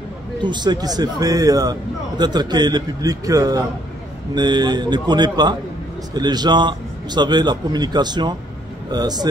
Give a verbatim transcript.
Tout ce qui s'est fait, euh, peut-être que le public euh, ne, ne connaît pas, parce que les gens, vous savez, la communication, euh, c'est